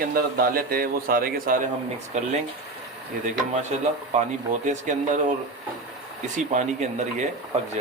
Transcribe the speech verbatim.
के अंदर डाले थे वो सारे के सारे हम मिक्स कर लेंगे। ये देखिए माशाल्लाह पानी बहुत है इसके अंदर और इसी पानी के अंदर ये पक जाए।